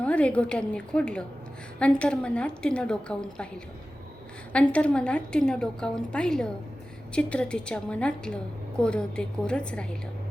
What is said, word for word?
रेघोट्यांनी खोडलं. अंतर्मनात तिनं डोकावून पाहिलं, अंतर्मनात तिनं डोकावून पाहिलं. चित्र तिच्या मनातलं कोरं ते कोरंच राहिलं.